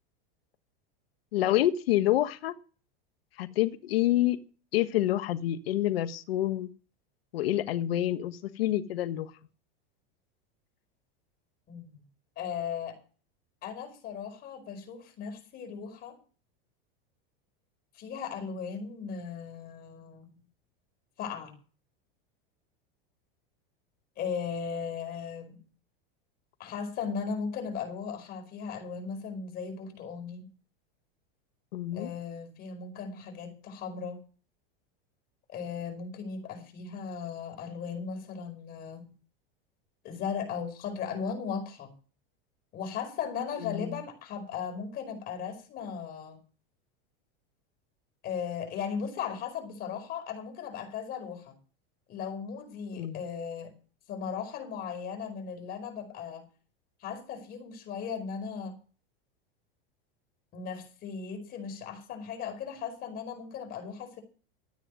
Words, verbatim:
لو انتي لوحة، هتبقي ايه في اللوحة دي؟ ايه اللي مرسوم وايه الالوان؟ اوصفي لي كده اللوحة. مم. آه أنا بصراحة بشوف نفسي لوحة فيها ألوان آه فاقعة. آه حاسة إن أنا ممكن أبقى لوحة فيها ألوان مثلا زي برتقاني. مهم. آه فيها ممكن حاجات حمراء. آه ممكن يبقى فيها ألوان مثلا زرقاء وخضراء، ألوان واضحة. وحاسة إن أنا مهم. غالبا هبقى ممكن أبقى رسمة. آه، يعني بصي على حسب بصراحة، أنا ممكن أبقى كذا لوحة. لو مودي مم. آه، في مراحل معينة من اللي أنا ببقى حاسة فيهم شوية إن أنا نفسيتي مش أحسن حاجة أو كده، حاسة إن أنا ممكن أبقى لوحة ست.